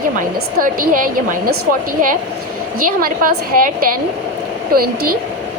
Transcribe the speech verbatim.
ये minus thirty है, ये माइनस फोर्टी है, ये हमारे पास है टेन, ट्वेंटी,